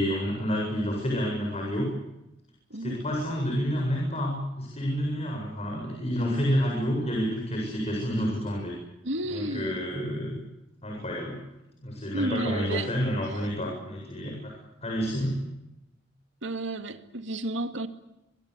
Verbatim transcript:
Et on, on, a, ils ont fait les réunions radio. C'était trois séances de lumière, même pas. C'était une demi-heure. Enfin, ils ont fait les radios, il n'y avait plus de qualification, ils ont tout enlevé. Mmh. Donc, euh, incroyable. On ne sait même pas comment ils ont fait, mais on n'en revenait pas. On était hallucinés. Euh, ouais, vivement quand